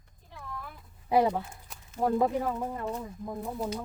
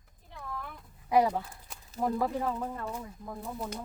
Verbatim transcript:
ได้หรอปะมนบ่พี่น้องเบิ่งเอาไงมนบ่มน